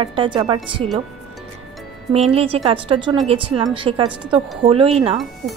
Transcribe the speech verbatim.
একটা যাবার ছিল। মেনলি যে কাজটার জন্য গেছিলাম সে কাজটা তো হলোই না,